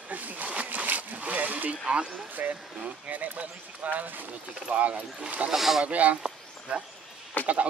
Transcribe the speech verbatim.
Đi on bên. Nghe này bơi nó chích qua. Nó chích qua rồi. Cắt tao vậy với à? Hả? Cắt tao